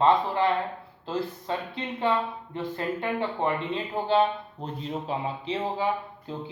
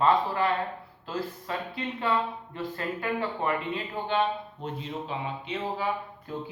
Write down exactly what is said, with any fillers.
पास हो रहा है, तो इस सर्किल का जो सेंटर का कोऑर्डिनेट होगा वो जीरो कामा के होगा, क्योंकि